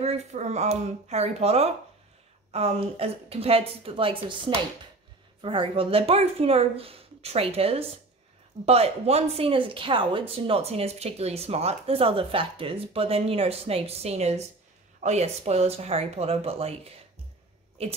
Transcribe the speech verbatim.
from um, Harry Potter, um, as compared to the likes of Snape from Harry Potter. They're both, you know, traitors, but one's seen as a coward, so not seen as particularly smart. There's other factors, but then, you know, Snape's seen as, oh yeah, spoilers for Harry Potter, but like, it's